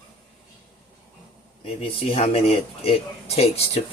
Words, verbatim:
Maybe see how many it, it takes to